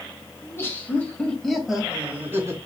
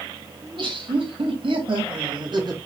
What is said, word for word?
(no speech)